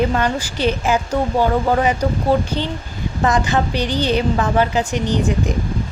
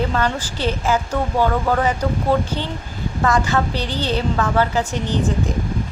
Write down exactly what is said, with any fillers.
মানুষকে এত বড় বড় এত কঠিন বাধা পেরিয়ে বাবার কাছে নিয়ে যেতে।